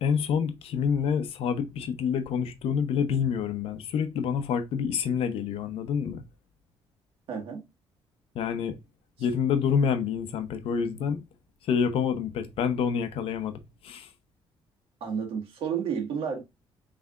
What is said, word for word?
En son kiminle sabit bir şekilde konuştuğunu bile bilmiyorum ben. Sürekli bana farklı bir isimle geliyor, anladın mı? Hı hı. Yani yerinde durmayan bir insan pek, o yüzden şey yapamadım pek. Ben de onu yakalayamadım. Anladım. Sorun değil. Bunlar